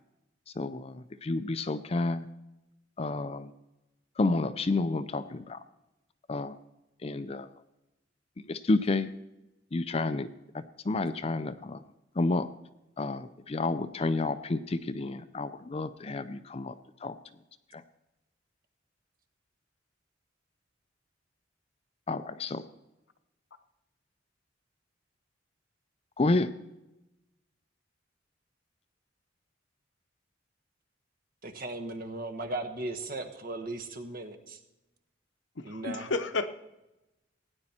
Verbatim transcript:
So uh, if you would be so kind, uh, come on up. She knows what I'm talking about. Uh, and uh, Miss two K, you trying to, somebody trying to uh, come up. Uh, if y'all would turn y'all pink ticket in, I would love to have you come up to talk to us, okay? All right, so go ahead. They came in the room. I got to be a simp for at least two minutes. You know?